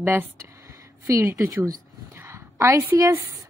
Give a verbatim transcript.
best field to choose. I C S